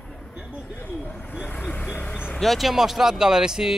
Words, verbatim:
Eu tinha mostrado, galera, esse